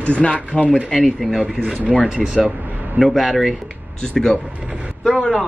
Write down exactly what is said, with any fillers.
It does not come with anything though because it's a warranty, so no battery, just the GoPro. Throw it on.